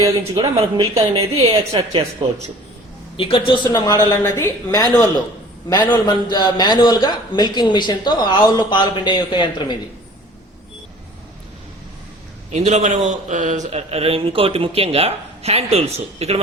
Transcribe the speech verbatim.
ఉపయోగించి కూడా మనకు మిల్క్ అనేది ఎక్స్ట్రాక్ట్ చేసుకోవచ్చు. ఇక్కడ చూస్తున్న మోడల్ అన్నది మాన్యువల్ మాన్యువల్ మన మాన్యువల్ గా మిల్కింగ్ మిషన్ తో ఆవుల్లో పాలు పిండే యొక్క యంత్రం ఇది. ఇందులో మనము ఇంకోటి ముఖ్యంగా హ్యాండ్ టూల్స్ ఇక్కడ